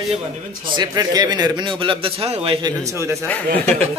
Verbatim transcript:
Separate क्याबिनहरु पनि उपलब्ध छ, वाइफाई पनि सुविधा छ।